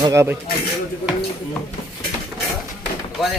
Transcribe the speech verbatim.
Mga kabay.